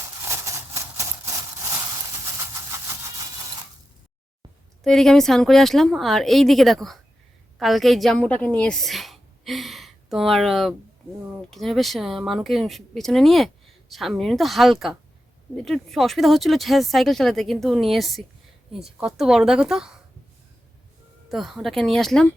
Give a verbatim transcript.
তো এদিকে আমি স্নান করে আসলাম, আর এই দিকে দেখো কালকে এই জাম্বুটাকে নিয়ে এসছে তোমার কি জানো বেশ মানুকে পিছনে নিয়ে, সামনে তো হালকা একটু অসুবিধা হচ্ছিলো সাইকেল চালাতে, কিন্তু নিয়ে এসছি। এই যে কত বড় দেখো তো, তো ওটাকে নিয়ে আসলাম।